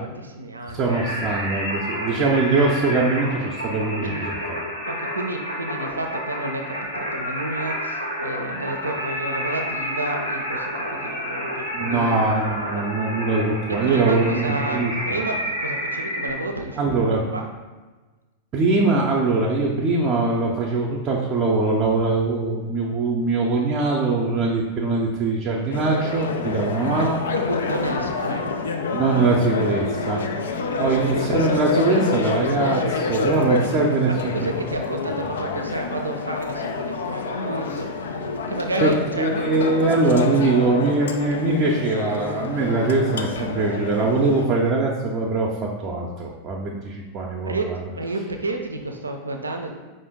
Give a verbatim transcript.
Sono standard, sì. Diciamo il grosso cambiamento c'è stato l'undici settembre. Ok, quindi, quindi di fatto appena avete fatto nulla e nel tuo famiglia lavorativa in questo campo. No, no, no, nulla di puntuale. Io lavoro prima cosa facevi come lavoro? Allora, prima, allora, io prima lo facevo tutt'altro lavoro, ho lavorato con mio, mio cognato per una ditta di giardinaggio, mi dava una mano, non nella sicurezza. Ho iniziato nella sicurezza da ragazzo, però non serve nessuno. E allora ti dico, mi, mi, mi piaceva, a me la sicurezza mi è sempre piaciuta, la volevo fare da ragazzo, poi però ho fatto altro, a venticinque anni. Perché io ti dico, sto guardando